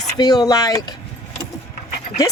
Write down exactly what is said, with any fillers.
feel like this